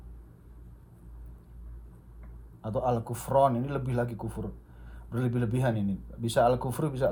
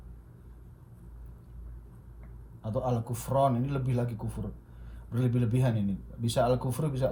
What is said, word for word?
Atau al-kufron, ini lebih lagi kufur, berlebih-lebihan ini. Bisa al-kufru, bisa